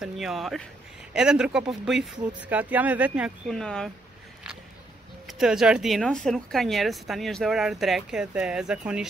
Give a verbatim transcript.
të njarë, edhe ndërkohë po bëj fluckat, jam e vetmja këtu në këtë gjardino, se nuk ka njerëz, se tani është dhe orar dreke dhe zakonisht